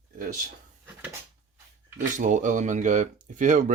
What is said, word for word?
is this little element guy. If you have a